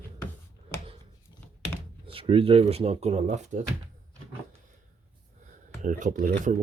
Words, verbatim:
Screwdriver's not going to lift it. There's a couple of different ones.